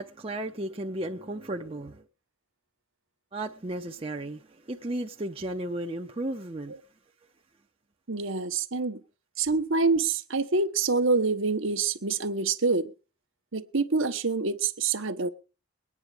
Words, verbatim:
That clarity can be uncomfortable, but necessary. It leads to genuine improvement. Yes, and sometimes I think solo living is misunderstood. Like people assume it's sad or